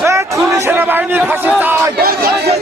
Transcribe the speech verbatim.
সেনাবাহিনীর ফাঁসি চাই।